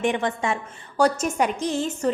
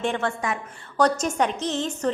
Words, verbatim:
బయలుదేరి వస్తారు. వచ్చేసరికి